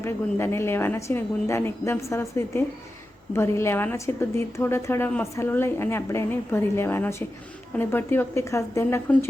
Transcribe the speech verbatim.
આપણે ગુંદાને લેવાના છે ને ગુંદાને એકદમ સરસ રીતે ભરી લેવાના છે। તો થોડા થોડા મસાલો લઈ અને આપણે એને ભરી લેવાનો છે અને ભરતી વખતે ખાસ ધ્યાન રાખવાનું